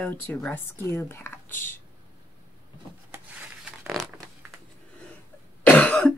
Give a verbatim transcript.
to rescue Patch.